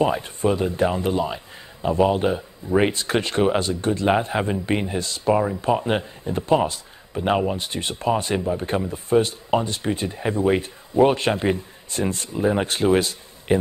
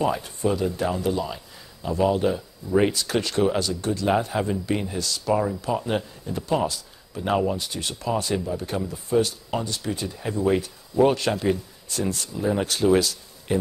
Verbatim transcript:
fight further down the line. Now, Wilder rates Klitschko as a good lad, having been his sparring partner in the past, but now wants to surpass him by becoming the first undisputed heavyweight world champion since Lennox Lewis